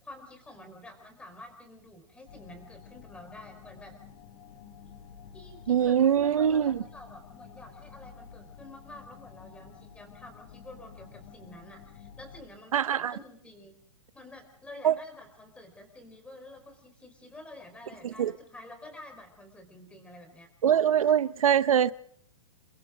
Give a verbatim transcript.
ความคิดของมนุษย์อะมันสามารถดึงดูดให้สิ่งนั้นเกิดขึ้นกับเราได้เหมือนแบบที่ที่เคยที่เราแบบเหมือนอยากให้อะไรมันเกิดขึ้นมากๆแล้วเหมือนเราย้ำคิดย้ำทำแล้วคิดวนๆเกี่ยวกับสิ่งนั้นอะแล้วสิ่งนั้นมันเกิดขึ้นจริงๆเหมือนแบบเราอยากได้บัตรคอนเสิร์ตจัสตินบีเบอร์แล้วเราก็คิดคิดคิดว่าเราอยากได้อะไรแล้วสุดท้ายเราก็ได้บัตรคอนเสิร์ตจริงๆอะไรแบบเนี้ยโอ้ยโอ้ยโอ้ยเคยเคย